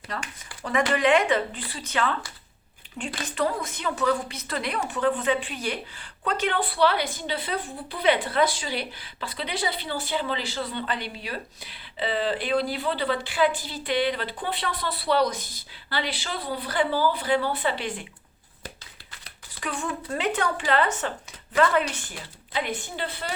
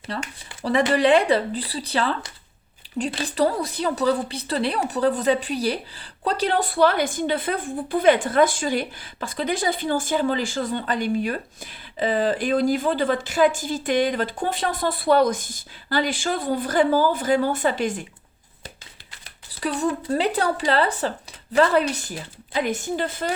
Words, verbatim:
Hein. On a de l'aide, du soutien, du piston aussi, on pourrait vous pistonner, on pourrait vous appuyer. Quoi qu'il en soit, les signes de feu, vous pouvez être rassurés parce que déjà financièrement, les choses vont aller mieux. Euh, et au niveau de votre créativité, de votre confiance en soi aussi, hein, les choses vont vraiment, vraiment s'apaiser. Ce que vous mettez en place va réussir. Allez, signe de feu,